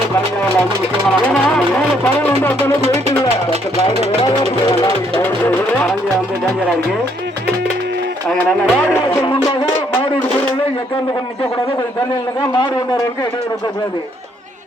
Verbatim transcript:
போயிட்டு இல்லை வந்து டேஞ்சரா இருக்கு. முன்பாக மாடு எக்காந்து நிற்க கூடாது. கொஞ்சம் தண்ணி இல்லைங்க மாடு ஒன்றரை இருக்கு இடையே இருக்கக்கூடாது.